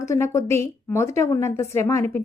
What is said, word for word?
తాగుతున్న కొద్దీ మొదట ఉన్నంత శ్రమ అనిపించ